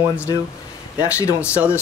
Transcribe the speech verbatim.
ones do. They actually don't sell this